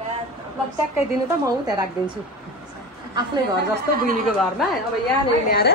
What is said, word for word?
ट्याक्कै दिनु त म उ त्यहाँ राखिदिन्छु आफ्नै घर जस्तो बहिनीको घरमा अब यहाँ ल्याएर